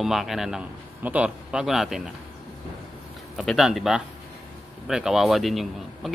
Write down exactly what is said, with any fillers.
makina ng motor bago natin na kapitan, di ba? Siyempre kawawa din yung mag